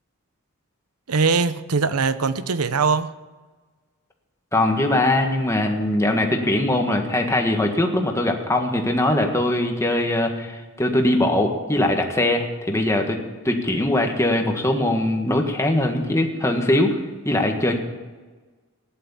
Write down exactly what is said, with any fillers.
Ê, thế dạo này còn thích chơi thể thao không? Còn chứ ba, nhưng mà dạo này tôi chuyển môn rồi. Thay thay vì hồi trước lúc mà tôi gặp ông thì tôi nói là tôi chơi ờ, tôi tôi đi bộ với lại đạp xe, thì bây giờ tôi tôi chuyển qua chơi một số môn đối kháng hơn chứ hơn xíu, với lại chơi